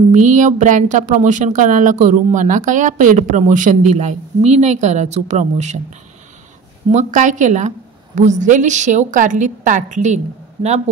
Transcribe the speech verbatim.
मी या ब्रँडचा प्रमोशन करायला करू म्हणा का या पेड प्रमोशन दिलाय, मी नाही करायचो प्रमोशन. मग काय केला, भुजलेली शेव कारली ताटलीन ना